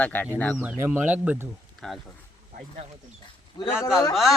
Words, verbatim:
કાઢી નાખો મને મળક બધું. હા છો ફાઈડ નાખો તમે પૂરા કરો.